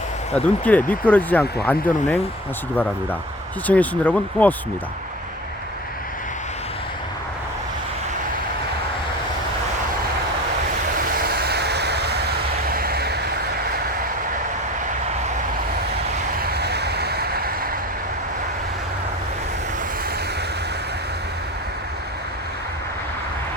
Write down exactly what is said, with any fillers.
눈길에 미끄러지지 않고 안전운행 하시기 바랍니다. 시청해주신 여러분 고맙습니다.